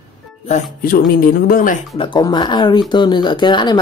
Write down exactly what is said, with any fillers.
Đây, ví dụ mình đến cái bước này đã có mã return, cái mã này